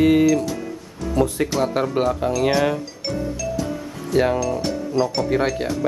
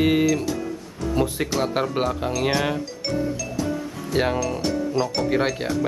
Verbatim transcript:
musik latar belakangnya yang no copyright ya.